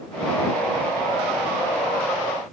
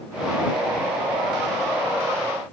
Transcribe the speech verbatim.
(no speech)